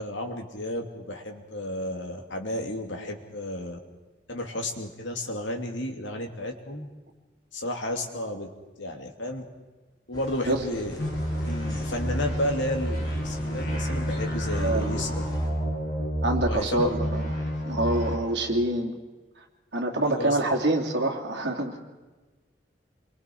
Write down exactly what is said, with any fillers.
عمرو دياب وبحب آه، حماقي وبحب آه، تامر حسني وكده يا اسطى. الاغاني دي الاغاني بتاعتهم الصراحه يا اسطى بت- يعني فاهم. وبرضه بحب يس. الفنانات بقى اللي هي الستات مثلا بحب زي اليسا عندك وبحب أصالة. اه وشيرين. انا طبعا ايوه يا بتكلم على اسطى. الحزين صراحة.